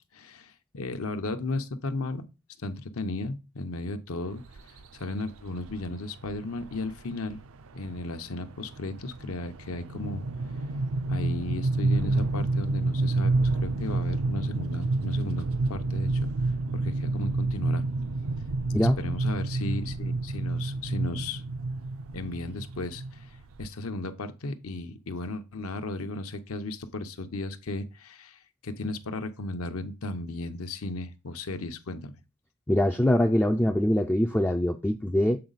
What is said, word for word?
Eh, la verdad no está tan mala, está entretenida en medio de todo. Salen algunos villanos de Spider-Man y al final, en la escena post créditos, crea que hay como, ahí estoy en esa parte donde no se sabe, pues creo que va a haber una segunda, una segunda parte de hecho, porque queda como en continuará. ¿Ya? Esperemos a ver si, si, si nos, si nos envían después esta segunda parte. Y, y bueno, nada, Rodrigo, no sé qué has visto por estos días, que, qué tienes para recomendarme también de cine o series, cuéntame. Mira, yo la verdad que la última película que vi fue la biopic de